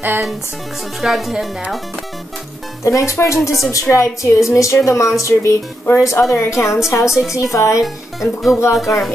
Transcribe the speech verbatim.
and subscribe to him now. The next person to subscribe to is Mister the Monster Bee, or his other accounts, House sixty-five and Blue Block Army.